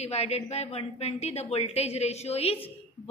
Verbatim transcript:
divided by one twenty, the voltage ratio is